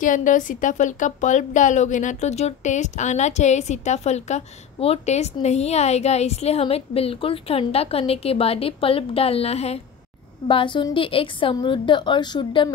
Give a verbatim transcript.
के अंदर सीताफल का पल्प डालोगे ना तो जो टेस्ट आना चाहिए सीताफल का वो टेस्ट नहीं आएगा, इसलिए हमें बिल्कुल ठंडा करने के बाद ही पल्प डालना है। बासुंदी एक समृद्ध और शुद्ध